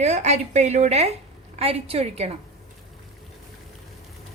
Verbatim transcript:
അരിപ്പയിലൂടെ അരിച്ചൊഴിക്കണം.